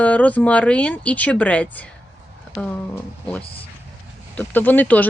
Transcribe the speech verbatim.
розмарин і чебрець. Ось. Тобто вони теж